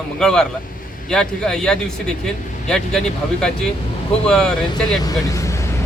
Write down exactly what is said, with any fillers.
मंगळवारला या ठिकाणी या दिवशी देखील या ठिकाणी भाविकांची खूप रेलचेल या ठिकाणी